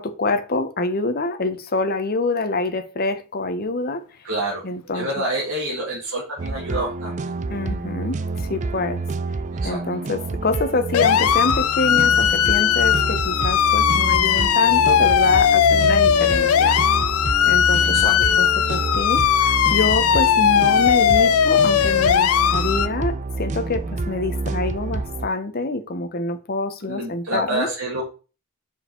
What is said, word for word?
tu cuerpo ayuda, el sol ayuda, el aire fresco ayuda. Claro, es Entonces verdad, e ey, el el sol también ayuda bastante. ujú, sí, pues. Exacto. Entonces, cosas así, aunque sean pequeñas, aunque pienses que quizás, pues, no ayuden tanto, de verdad hacen una diferencia. Entonces, hacer Exacto. cosas así. Yo, pues, no medito, aunque me gustaría. Siento que, pues, me distraigo bastante y como que no puedo solo Mm, trata de sentarme. hacerlo